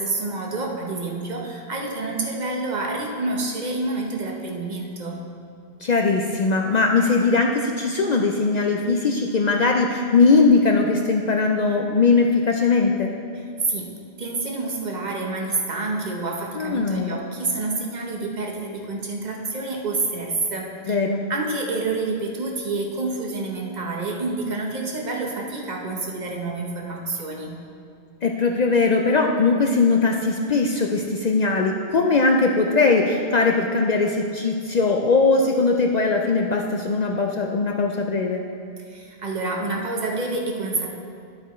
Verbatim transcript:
stesso modo, ad esempio, aiutano il cervello a riconoscere il momento dell'apprendimento. Chiarissima, ma mi sai dire anche se ci sono dei segnali fisici che magari mi indicano che sto imparando meno efficacemente? Sì, tensione muscolare, mani stanche o affaticamento agli Ah, occhi sono segnali di perdita di concentrazione o stress. vero. Anche errori ripetuti e confusione mentale indicano che il cervello fatica a consolidare nuove informazioni. È proprio vero, però comunque se notassi spesso questi segnali, come anche potrei fare per cambiare esercizio o secondo te poi alla fine basta solo una pausa, una pausa breve? Allora, una pausa breve e consapevole